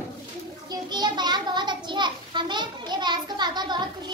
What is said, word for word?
क्योंकि ये बयास बहुत अच्छी है, हमें ये बयास को पाकर बहुत खुशी